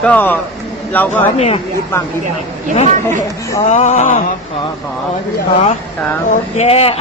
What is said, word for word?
ก็เราก็คิดบ้างคิดบ้างอ๋อขอขอขอขอโอเค